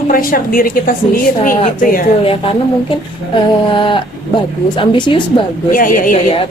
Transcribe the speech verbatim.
pressure diri kita sendiri bisa, gitu ya. Betul ya, karena mungkin uh, bagus, ambisius bagus ya, gitu ya, ya, ya.